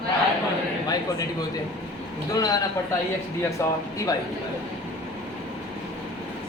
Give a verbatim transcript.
Y coordinate होते हैं दोनों आना पड़ता है एक्स डी एक्स और ई वाई